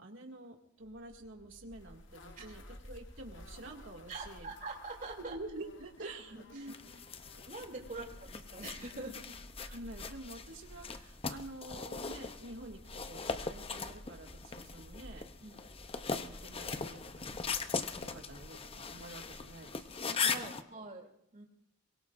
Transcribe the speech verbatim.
姉の友達の娘なんて別に私が行っても知らん顔だしなんで来られたんですかね。でも私があの、ね、日本に来て会社やるから哲夫さんにね、うん、とかじゃないですか、あんまりわけじゃないですか。はい、はい、うん